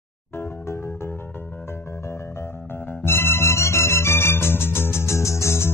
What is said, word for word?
(no speech)